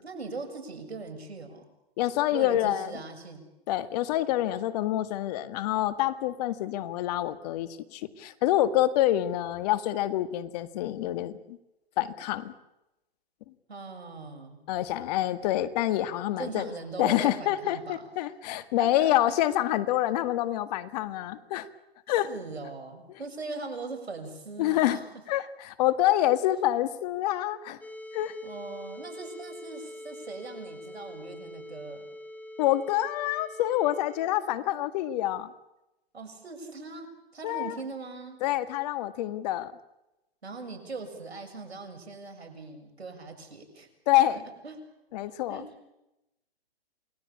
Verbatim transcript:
那你都自己一个人去哦？有时候一个人，啊、对，有时候一个人，有时候跟陌生人，然后大部分时间我会拉我哥一起去。可是我哥对于呢要睡在路边这件事情有点反抗。哦，呃，想哎，对，但也好像蛮正常人都没有反抗吧？没有，现场很多人他们都没有反抗啊。是哦，不是因为他们都是粉丝。我哥也是粉丝啊。哦，那是那是是谁让你知道五月天的歌？我哥啊，所以我才觉得他反抗个屁哦。哦，是是他，他让你听的吗？对，他让我听的。然后你就此爱上，只要你现在还比哥还要铁。对，没错。